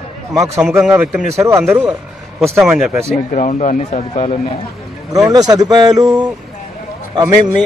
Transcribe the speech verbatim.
మాకు సముఖంగా వ్యక్తం చేశారు, అందరూ వస్తామని చెప్పేసి. గ్రౌండ్ అన్ని సదుపాయాలు ఉన్నాయా? గ్రౌండ్లో సదుపాయాలు